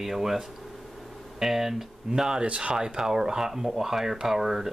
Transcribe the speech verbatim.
with, and not its high power, high, more higher powered